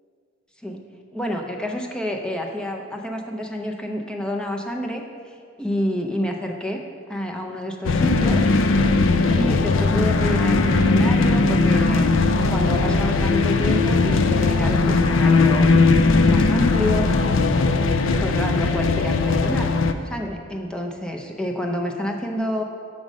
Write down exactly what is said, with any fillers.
Sí. Bueno, el caso es que eh, hacía, hace bastantes años que, que no donaba sangre y, y me acerqué a, a uno de estos sitios y de hecho pude pedir ahí un escenario porque cuando ha pasado tanto tiempo dije, claro, un escenario más amplio, pues a lo mejor quería como donar sangre. Entonces, eh, cuando me están haciendo